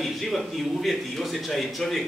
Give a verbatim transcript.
životni uvjeti i osjećaji čovjeka